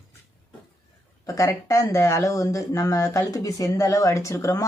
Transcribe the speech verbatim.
இப்போ கரெக்டாக இந்த அளவு வந்து நம்ம கழுத்து பீஸ் எந்த அளவு அடிச்சிருக்கிறோமோ